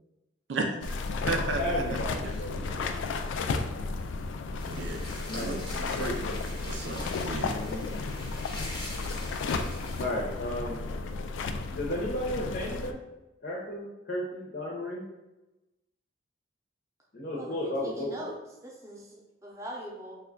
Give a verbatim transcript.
Alright, um, does anybody have a answer? Erica, Kirsty, Donna Marie? You know, well, we take notes. This is valuable.